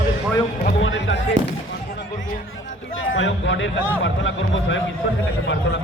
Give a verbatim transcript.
স্বয়ং ভগবানের কাছে প্রার্থনা করব, স্বয়ং গডের কাছে প্রার্থনা করব, স্বয়ং ঈশ্বরের কাছে প্রার্থনা